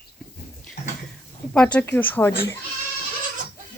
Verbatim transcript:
Chłopaczek już chodzi.